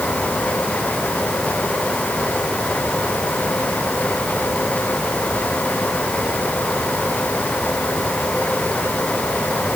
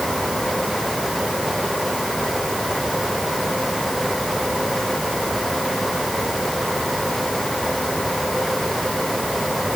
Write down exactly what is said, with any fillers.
(no speech)